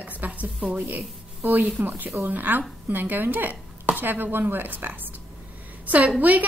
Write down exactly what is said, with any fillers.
works better for you. Or you can watch it all now and then go and do it, whichever one works best. So we're